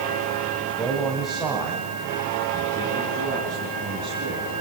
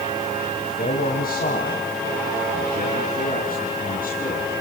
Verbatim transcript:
Go on the side.